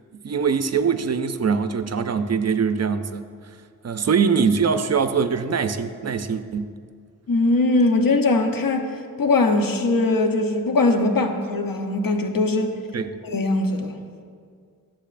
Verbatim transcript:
因为一些未知的因素，然后就涨涨跌跌，就是这样子。呃，所以你需要需要做的就是耐心，耐心。嗯，我今天早上看，不管是就是不管什么板块吧，我感觉都是对。这个样子的。